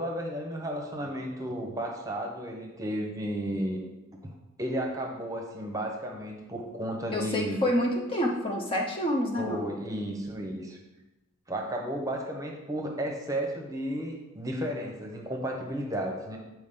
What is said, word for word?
Na verdade, meu relacionamento passado, ele teve. Ele acabou, assim, basicamente por conta Eu sei que de. foi muito tempo, foram sete anos, né, meu Foi, amor? isso, isso. Acabou basicamente por excesso de diferenças, incompatibilidades, né?